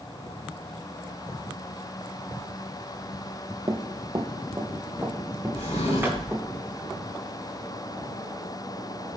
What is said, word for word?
(no speech)